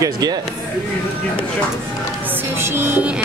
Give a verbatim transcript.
You guys get? Sushi